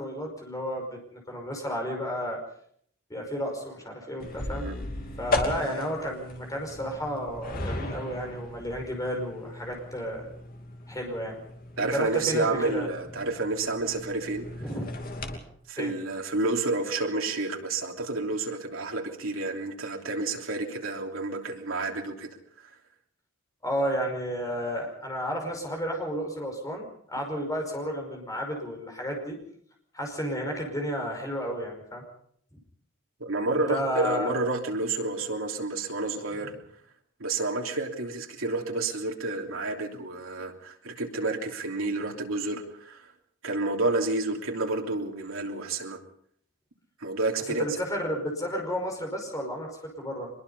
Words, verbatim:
موبايلات اللي هو بن- كنا بنسهر عليه بقى، بيبقى فيه رقص ومش عارف ايه وبتاع فاهم. فلا يعني هو كان مكان الصراحة جميل قوي يعني، ومليان جبال وحاجات آه، حلوة يعني. انت تعرف انا رحت فين نفسي قبل كده؟ اعمل تعرف انا نفسي اعمل سفاري فين؟ في فين؟ ال... في الاقصر او في شرم الشيخ، بس اعتقد الاقصر هتبقى احلى بكتير. يعني انت بتعمل سفاري كده وجنبك المعابد وكده. اه يعني آه، انا عارف ناس صحابي راحوا الاقصر واسوان، قعدوا بقى يتصوروا جنب المعابد والحاجات دي. حاسس ان هناك الدنيا حلوه قوي يعني فاهم. انا مره وانت رحت مره رحت الاقصر واسوان اصلا، بس وانا صغير. بس ما عملتش فيها اكتيفيتيز كتير، رحت بس زرت المعابد وركبت مركب في النيل، رحت جزر. كان الموضوع لذيذ، وركبنا برضو جمال وحصنة. موضوع بس انت اكسبيرينس. بتسافر بتسافر جوه مصر بس ولا عمرك سافرت بره؟